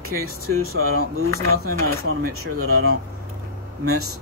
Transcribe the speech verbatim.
case too, so I don't lose nothing. I just want to make sure that I don't miss